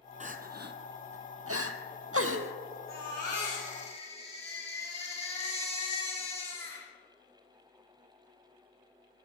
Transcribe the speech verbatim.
(no speech)